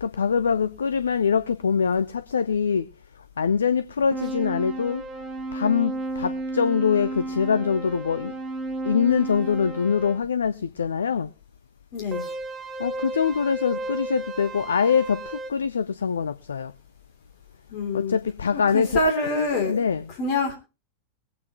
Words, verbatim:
또 바글바글 끓으면 이렇게 보면 찹쌀이 완전히 풀어지진 않아도 밥, 밥 정도의 그 질감 정도로 뭐 있는 정도로 눈으로 확인할 수 있잖아요. 네. 어, 그 정도로 해서 끓이셔도 되고 아예 더 푹 끓이셔도 상관없어요. 음, 어차피 닭 안에서 그 쌀을 네. 그냥